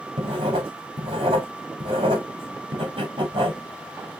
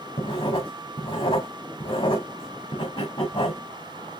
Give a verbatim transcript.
(no speech)